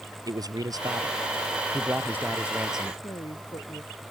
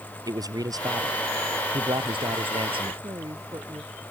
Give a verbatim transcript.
It was Rita's father, who brought his daughter's ransom.